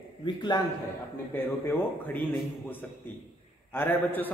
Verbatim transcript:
विकलांग है, अपने पैरों पे वो खड़ी नहीं हो सकती। आ रहा है बच्चों?